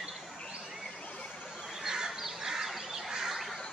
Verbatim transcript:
(no speech)